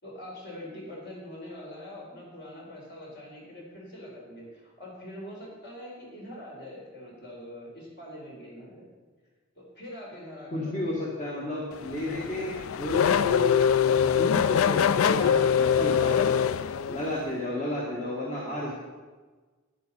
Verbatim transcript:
तो अब seventy percent होने वाला है, अपना पुराना पैसा बचाने के लिए फिर से लगाएंगे। और फिर हो सकता है कि इधर आ जाए, मतलब इस पाले में गेंद आ जाए, तो फिर आप इधर आके कुछ भी हो लगाएंगे। सकता है, मतलब ये है कि जो शुरू से सोच के चलो कि मतलब लगाते जाओ लगाते जाओ वरना हार